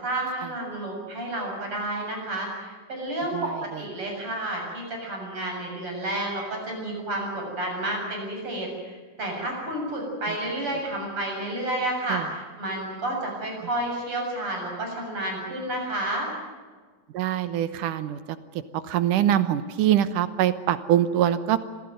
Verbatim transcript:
สร้างพลังค่ะลบให้เราก็ได้นะคะ เป็นเรื่องปได้กติเลยเลยค่ะที่จะทำงานในเดือนแรกแล้วก็จะมีความกดดันมากเป็นพิเศษ แต่ถ้าคุณฝึกไปเรื่อยๆทำไปเรื่อยๆอะค่ะค่ะมันก็จะค่อยๆเชี่ยวชาญแล้วก็ชำนาญขึ้นนะคะ ได้เลยค่ะหนูจะเก็บเอาคำแนะนำของพี่นะคะไปปรับปรุงตัวแล้วก็